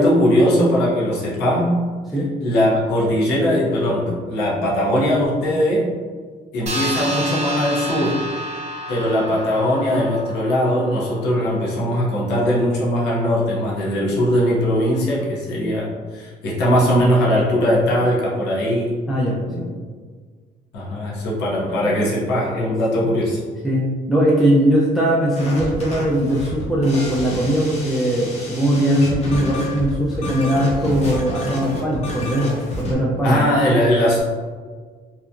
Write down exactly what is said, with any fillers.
Dato curioso para que lo sepan, Sí. la cordillera, de- perdón, la Patagonia de ustedes empieza mucho más al sur, pero la Patagonia de nuestro lado, nosotros la empezamos a contar de mucho más al norte, más desde el sur de mi provincia, que sería, está más o menos a la altura de Talca, por ahí. Ah, ya, sí. Ajá, eso para, para que sepas, es un dato curioso. Sí. No, es que yo te estaba mencionando el tema del, del sur por, el- por la comida, porque supongo que ya en algún lugar en el sur se comerá esto asado en pan, cordero, cordero en pan. Ah, de la- de las